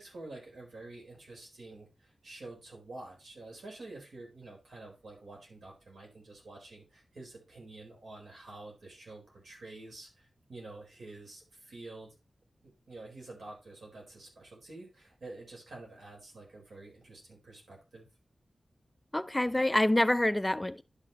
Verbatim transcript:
for like a very interesting show to watch, uh, especially if you're, you know, kind of like watching Doctor Mike and just watching his opinion on how the show portrays, you know, his field. You know, he's a doctor, so that's his specialty. It, it just kind of adds like a very interesting perspective. Okay, very I've never heard of that one